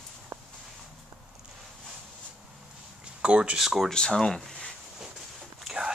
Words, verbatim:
Gorgeous, gorgeous home.